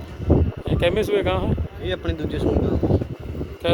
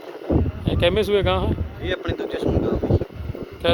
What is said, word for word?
ਇਹ ਕਿੰਨੇ ਸੂਏ ਗਾਂ ਹੈ? ਇਹ ਆਪਣੇ ਦੂਜੇ ਸੂਏ ਗਾਂ।